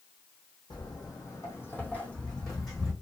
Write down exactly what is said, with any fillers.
(no speech)